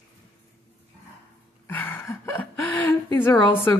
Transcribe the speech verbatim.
These are all so